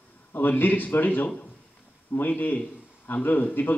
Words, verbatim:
अब लिरिक्स बढी जाउँ। मैले हाम्रो दीपक